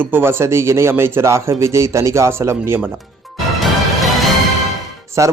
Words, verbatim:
வசதி இணையமைச்சராக விஜய் தணிகாசலம் நியமனம்.